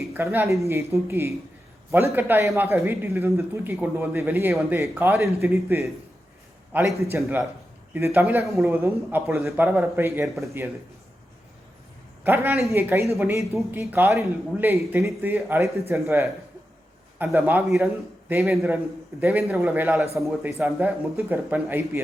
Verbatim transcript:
கருணாநிதியை தூக்கி வலுக்கட்டாயமாக வீட்டிலிருந்து தூக்கி கொண்டு வந்து வெளியே வந்து காரில் திணித்து அழைத்து சென்றார். இது தமிழகம் முழுவதும் அப்பொழுது பரபரப்பை ஏற்படுத்தியது. கருணாநிதியை கைது பண்ணி தூக்கி காரில் உள்ளே திணித்து அழைத்து சென்ற அந்த மாவீரன் தேவேந்திரன் தேவேந்திரகுல வேளாளர் சமூகத்தை சார்ந்த முத்துக்கருப்பன் ஐபிஎஸ்.